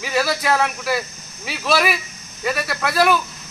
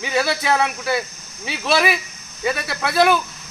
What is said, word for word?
మీరు ఏదో చేయాలనుకుంటే మీ గోరి ఏదైతే ప్రజలు